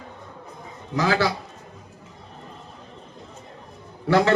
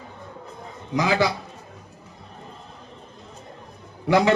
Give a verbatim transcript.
మాట నంబర్